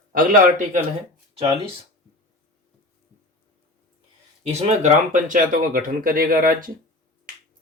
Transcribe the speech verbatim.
अगला आर्टिकल है चालीस। इसमें ग्राम पंचायतों का गठन करेगा राज्य।